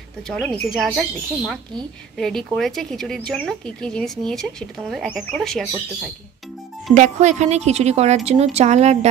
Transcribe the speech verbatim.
তো চলো নিচে যাওয়া যাক, দেখি মা কি রেডি করেছে খিচুড়ির জন্য, কি কি জিনিস নিয়েছে সেটা তোমাদের এক এক করে শেয়ার করতে থাকি। দেখো এখানে খিচুড়ি করার জন্য চাল আর